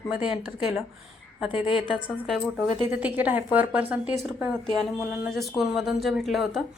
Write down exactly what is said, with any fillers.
मध्ये एंटर केलं. आता इथे येताच काही फोटो घेते. इथे तिकीट आहे पर पर्सन तीस रुपये होती आणि मुलांना जे स्कूलमधून जे भेटलं होतं